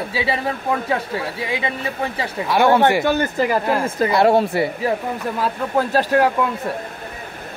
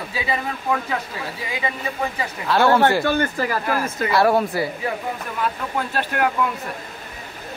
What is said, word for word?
যেটা নেবেন পঞ্চাশ টাকা, যে এটা নিলে পঞ্চাশ টাকা আরো কমছে, চল্লিশ টাকা চল্লিশ টাকা আরো কমছে, কমছে মাত্র পঞ্চাশ টাকা কমছে।